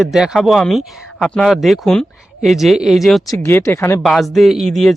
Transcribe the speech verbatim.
দেখাবো আমি, আপনারা দেখুন। এই যে এই যে হচ্ছে গেট, এখানে বাঁশ দিয়ে ই দিয়ে